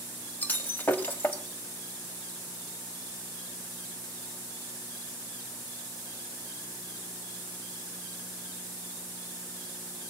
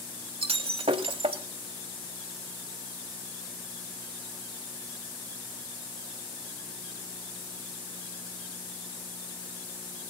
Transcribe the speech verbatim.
(no speech)